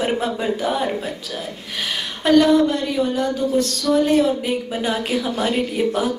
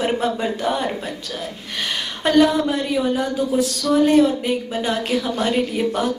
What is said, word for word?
फरमा बरदार बन जाए। अल्लाह हमारी औलादों को सोले और नेक बना के हमारे लिए बात